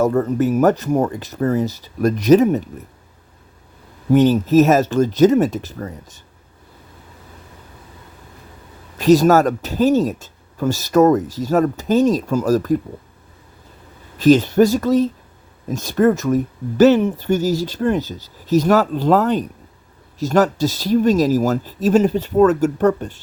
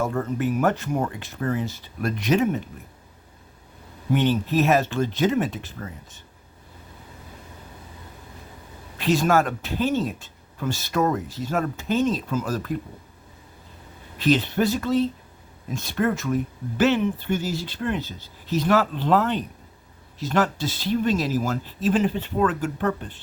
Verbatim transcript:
elder and being much more experienced legitimately, meaning he has legitimate experience. He's not obtaining it from stories. He's not obtaining it from other people. He has physically and spiritually been through these experiences. He's not lying. He's not deceiving anyone, even if it's for a good purpose.